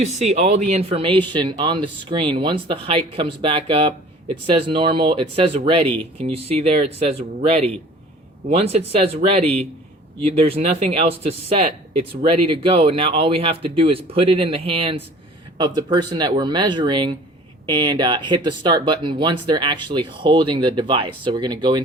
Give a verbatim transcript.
You see all the information on the screen. Once the height comes back up, it says normal, it says ready. Can you see there? It says ready. Once it says ready, you, there's nothing else to set. It's ready to go. Now all we have to do is put it in the hands of the person that we're measuring and uh, hit the start button once they're actually holding the device. So we're going to go into